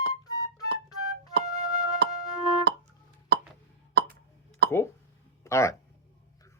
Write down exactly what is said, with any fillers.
Cool? All right.